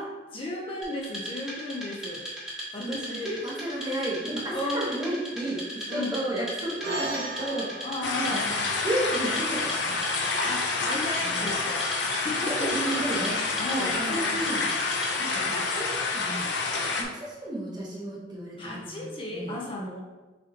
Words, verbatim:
十分です、十分です。私、朝が早い。朝が早いに人と約束があると、ああ、スーツについてた。あ、あんまりちょっといいね。ああ、はちじにお茶しようって言われた。はちじ？朝の